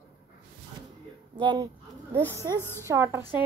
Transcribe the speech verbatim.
Then this is shorter side